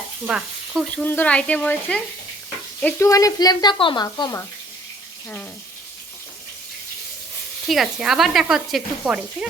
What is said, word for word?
বাহ, খুব সুন্দর আইটেম হয়েছে। একটুখানি ফ্লেমটা কমা কমা হ্যাঁ ঠিক আছে, আবার দেখা হচ্ছে একটু পরে, ঠিক আছে।